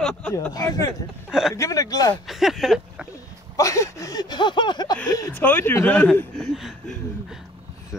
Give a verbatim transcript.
Yeah. Give me the glass. I told you, dude.